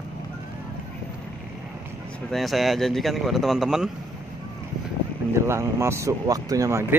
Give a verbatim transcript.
Seperti yang saya janjikan kepada teman-teman, menjelang masuk waktunya maghrib